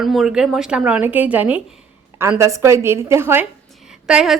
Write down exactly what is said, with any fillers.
মুরগির মশলা আমরা অনেকেই জানি আন্দাজ করে দিয়ে দিতে হয়, তাই